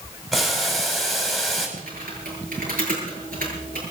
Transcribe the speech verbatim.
(no speech)